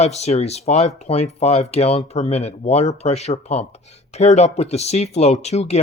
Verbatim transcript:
five series five point five gallon per minute water pressure pump paired up with the Seaflow two gallon